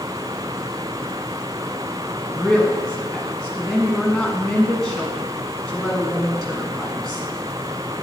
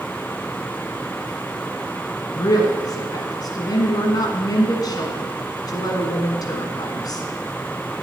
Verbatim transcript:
Really, said Alice, do men who are not men with children to let a woman turn by herself?